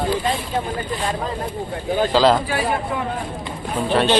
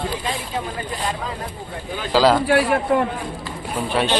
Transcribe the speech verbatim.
चला पंचेचाळीस